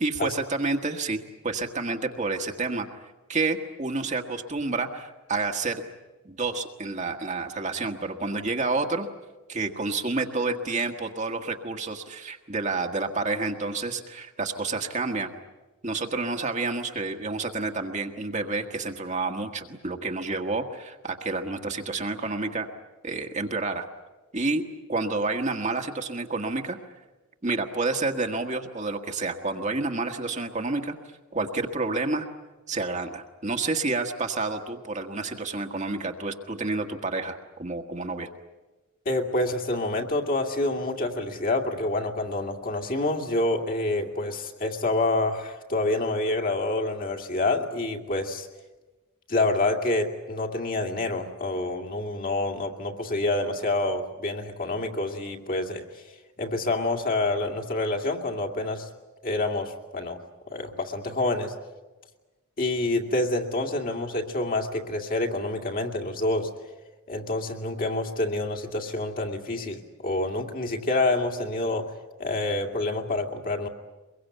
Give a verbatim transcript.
Y fue exactamente, sí, fue exactamente por ese tema, que uno se acostumbra a hacer dos en la, en la relación, pero cuando llega otro que consume todo el tiempo, todos los recursos de la, de la pareja, entonces las cosas cambian. Nosotros no sabíamos que íbamos a tener también un bebé que se enfermaba mucho, lo que nos llevó a que la- nuestra situación económica eh, empeorara. Y cuando hay una mala situación económica, mira, puede ser de novios o de lo que sea, cuando hay una mala situación económica, cualquier problema se agranda. No sé si has pasado tú por alguna situación económica, tú, tú teniendo a tu pareja como, como novia. Eh, pues hasta el momento todo ha sido mucha felicidad porque bueno, cuando nos conocimos yo eh, pues estaba, todavía no me había graduado de la universidad y pues la verdad que no tenía dinero o no, no, no, no poseía demasiados bienes económicos y pues eh, empezamos a la- nuestra relación cuando apenas éramos, bueno, eh, bastante jóvenes. Y desde entonces no hemos hecho más que crecer económicamente los dos. Entonces nunca hemos tenido una situación tan difícil o nunca ni siquiera hemos tenido eh, problemas para comprarnos.